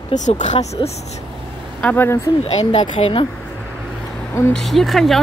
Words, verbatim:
das so krass ist. Aber dann findet einen da keiner. Und hier kann ich auch